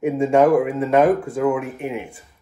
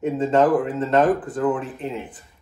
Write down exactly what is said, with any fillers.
in the know are in the know because they're already in it.